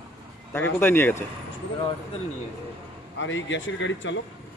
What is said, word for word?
তাকে কোথায় নিয়ে গেছে? হসপিটালে নিয়ে গেছে। আর এই গ্যাসের গাড়ির চালক